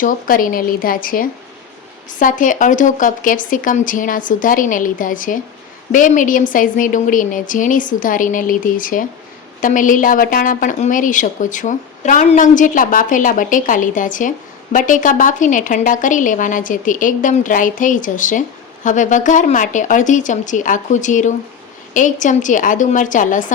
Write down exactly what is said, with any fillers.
Chop કરીને લીધા છે, સાથે અડધો કપ કેપ્સિકમ ઝીણા સુધારીને લીધા છે, બે મીડિયમ સાઇઝની ડુંગળીને ઝીણી સુધારીને લીધી છે. તમે લીલા વટાણા પણ ઉમેરી શકો છો. ત્રણ નંગ જેટલા બાફેલા બટેકા લીધા છે. બટેકા બાફીને ઠંડા કરી લેવાના, જેથી એકદમ ડ્રાય થઈ જશે. હવે વઘાર માટે અડધી ચમચી આખું જીરું, એક ચમચી આદુ મરચાં લસણ